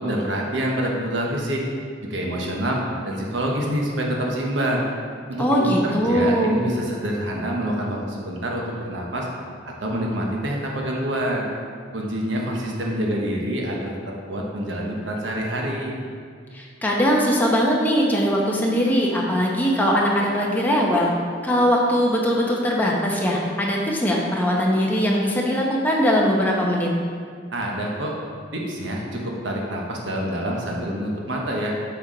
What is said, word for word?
Udah perhatian pada kebutuhan fisik, juga emosional dan psikologis nih supaya tetap seimbang. Untuk Oh ibu gitu. kerja, ini bisa sederhana meluangkan waktu sebentar untuk bernapas atau menikmati teh tanpa gangguan. Kuncinya konsisten menjaga diri agar tetap kuat menjalani peran sehari-hari. Kadang susah banget nih cari waktu sendiri, apalagi kalau anak-anak lagi rewel. Kalau waktu betul-betul terbatas ya, ada tips nggak perawatan diri yang bisa dilakukan dalam beberapa menit? Ada kok tipsnya, cukup tarik nafas dalam-dalam sambil menutup mata ya.